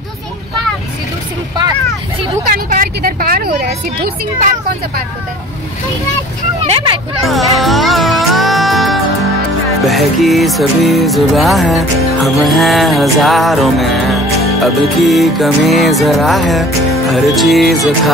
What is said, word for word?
Sidhu Singh park. Sidhu कानी park इधर पार हो रहा है। सिद्धू सिंह पार्क कौन सा पार्क होता है? मैं बाइक बहकी सभी जुबां है, हम हैं हजारों में, अब की कमी जरा है, हर चीज